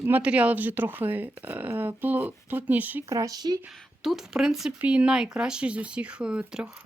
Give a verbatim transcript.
матеріал вже трохи плотніший, кращий. Тут, в принципі, найкращий з усіх трьох